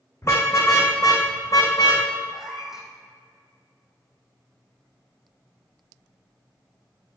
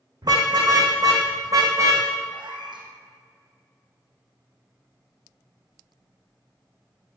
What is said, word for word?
(no speech)